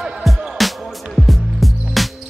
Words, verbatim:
(no speech)